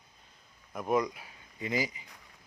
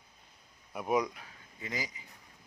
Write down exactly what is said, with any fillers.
അപ്പോൾ ഇനി